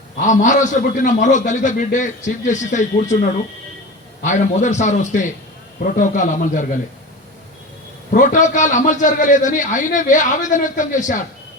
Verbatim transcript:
ఆ మహారాష్ట్ర పుట్టిన మరో దళిత బిడ్డే చీఫ్ జస్టిస్ అయి కూర్చున్నాడు. ఆయన మొదటిసారి వస్తే ప్రోటోకాల్ అమలు జరగలేదు. ప్రోటోకాల్ అమలు జరగలేదని ఆయనే ఆవేదన వ్యక్తం చేశాడు.